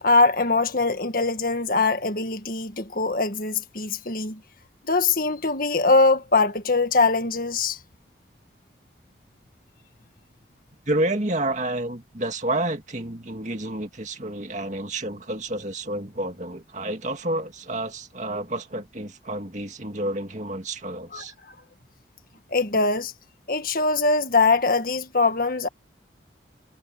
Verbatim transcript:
our emotional intelligence, our ability to coexist peacefully. Those seem to be uh, perpetual challenges. They really are, and that's why I think engaging with history and ancient cultures is so important. Uh, it offers us a perspective on these enduring human struggles. It does. It shows us that uh, these problems